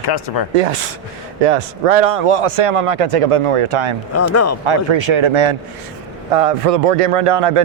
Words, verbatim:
customer. Yes, yes, right on. Well, Sam, I'm not going to take up any more of your time. Oh, no. I appreciate it, man. Uh, for the Board Game Rundown, I've been